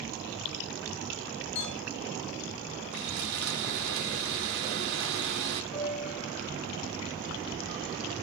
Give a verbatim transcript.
(no speech)